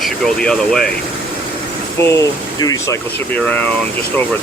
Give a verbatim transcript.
should go the other way. Full duty cycle should be around just over